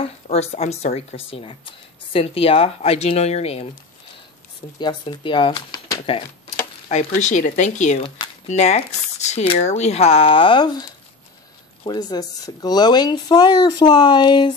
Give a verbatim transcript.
or I'm sorry, Christina. Cynthia, I do know your name. Cynthia, Cynthia. Okay. I appreciate it. Thank you. Next, here we have, what is this? Glowing fireflies.